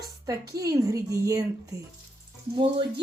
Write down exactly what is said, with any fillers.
Ось такі інгредієнти. Молоді